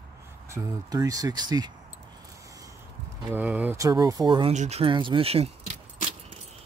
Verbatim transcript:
It's a three sixty uh, turbo four hundred transmission.